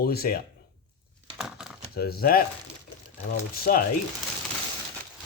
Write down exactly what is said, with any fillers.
pull this out. So there's that, and I would say